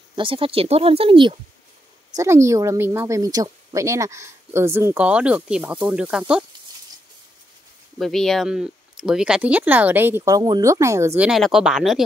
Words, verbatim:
nó sẽ phát triển tốt hơn rất là nhiều. Rất là nhiều là mình mang về mình trồng. Vậy nên là ở rừng có được thì bảo tồn được càng tốt. Bởi vì bởi vì cái thứ nhất là ở đây thì có nguồn nước này, ở dưới này là có bán nữa thì